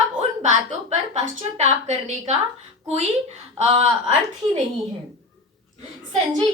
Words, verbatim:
अब उन बातों पर पश्चाताप करने का कोई आ, अर्थ ही नहीं है। संजय